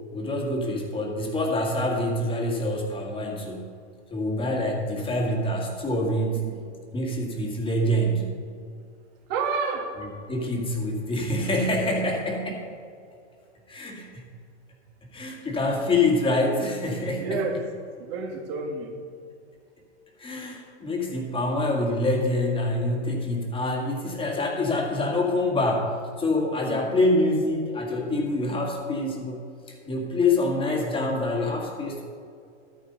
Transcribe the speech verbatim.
We'll just go to a spot. The spot that serves it usually sells palm wine too. So we'll buy like the five liters, two of it, mix it with Legend. Take it with the you can feel it, right? Yes, going to tell me. Mix the palm wine with the Legend and you take it, and it is it's, a, it's, a, it's an open bar. So as you are playing music at your table, you have space. You know, you play some nice jams and you have space to